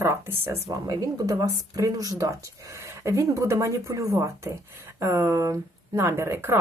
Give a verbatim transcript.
гратися з вами, він буде вас принуждати, він буде маніпулювати. Наміри,